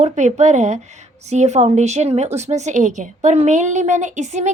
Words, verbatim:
और पेपर है CA foundation में, उसमें से एक है, पर मेनली मैंने इसी में